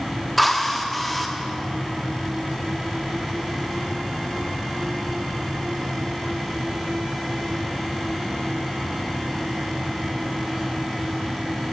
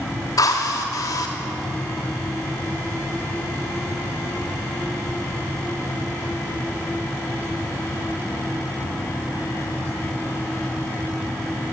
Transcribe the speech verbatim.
(no speech)